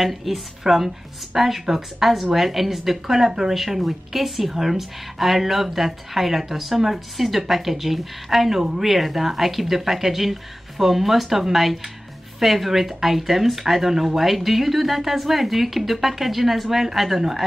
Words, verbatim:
and is from Smashbox as well, and it's the collaboration with Casey Holmes. I love that highlighter so much. This is the packaging. I know, weird, huh? I keep the packaging for most of my favorite items. I don't know why. Do you do that as well? Do you keep the packaging as well? I don't know.